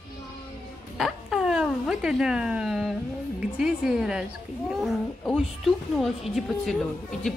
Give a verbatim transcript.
А, вот она. Где Зайрашка? Ой, стукнулась. Иди поцелуй. Иди